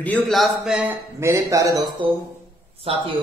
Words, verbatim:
video class में मेरे प्यारे दोस्तों, साथियों,